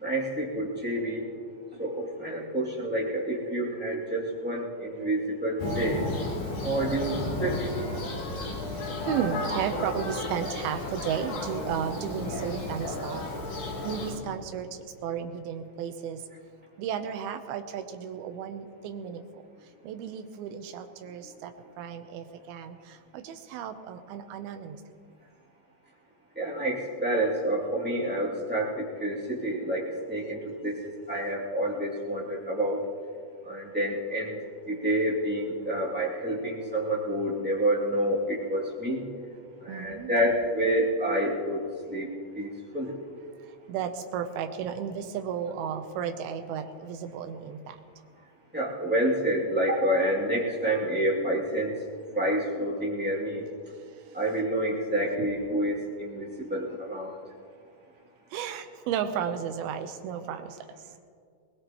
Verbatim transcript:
Nicely put, J B. So, a final question like uh, if you had just one invisible day, how would you split it? Hmm, I've probably spent half the day do, uh, doing silly fan stuff, movies, concerts, exploring hidden places. The other half, I try to do one thing meaningful. Maybe lead food in shelters, stop a crime if I can, or just help um, an- anonymously. Yeah, nice balance. Uh, for me, I would start with curiosity, like sneak into places I have always wondered about, and then end the day being uh, by helping someone who would never know it was me, and Mhm. that way I would sleep peacefully. That's perfect. You know, invisible uh, for a day, but visible in impact. Yeah, well said. Like, uh, and next time if I sense fries floating near me, I will know exactly who is invisible around. No promises, Wise. No promises.